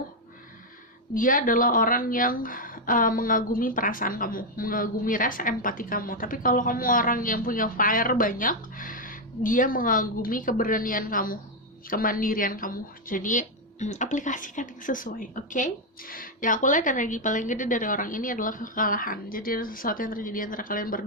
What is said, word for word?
dia adalah orang yang uh, mengagumi perasaan kamu, mengagumi rasa empati kamu. Tapi kalau kamu orang yang punya fire banyak, dia mengagumi keberanian kamu, kemandirian kamu. Jadi hmm, aplikasikan yang sesuai, oke? Okay? Yang aku lihat energi paling gede dari orang ini adalah kekalahan. Jadi ada sesuatu yang terjadi antara kalian berdua.